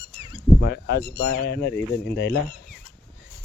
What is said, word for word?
आज बाया येणार आहे इथं निंदायला.